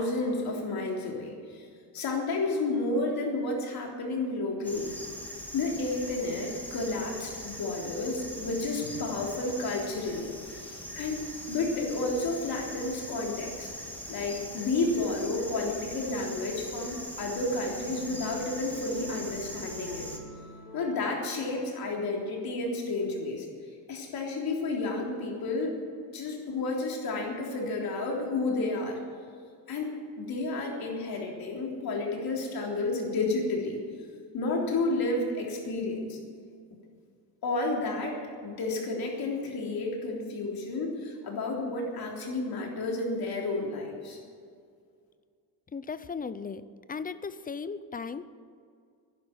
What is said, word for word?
thousands of miles away, sometimes more than what's happening globally. The internet collapsed borders, which is powerful culturally, and but it also flattens context. Like we borrow political language from other countries without even fully understanding it. Now that shapes identity in strange ways, especially for young people just who are just trying to figure out who they are. And they are inheriting political struggles digitally, not through lived experience. All that disconnect can create confusion about what actually matters in their own lives. Definitely. And at the same time,